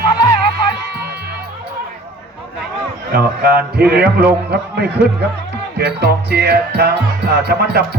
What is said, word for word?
การที่เลี้ยงลงครับไม่ขึ้นครับเดือดกองเชียร์ทางธรรมะดับ